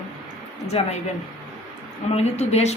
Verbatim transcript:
জানাইবেন। আমার কিন্তু বেশ